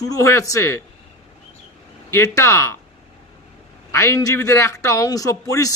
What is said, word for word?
শুরু হয়েছে, এটা আইনজীবীদের একটা অংশ পরিষ্কার